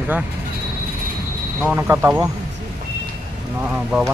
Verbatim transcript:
Okay. No, nung katabo. No, bawa